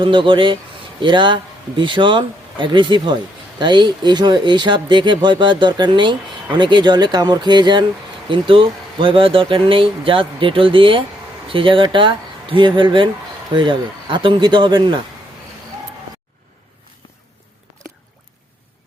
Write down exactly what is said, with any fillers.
পছন্দ করে, এরা ভীষণ অ্যাগ্রেসিভ হয়। তাই এই সময় এই সাপ দেখে ভয় পাওয়ার দরকার নেই। অনেকেই জলে কামড় খেয়ে যান, কিন্তু ভয় পাওয়ার দরকার নেই। জাস্ট ডেটল দিয়ে সেই জায়গাটা ধুয়ে ফেলবেন, হয়ে যাবে। আতঙ্কিত হবেন না।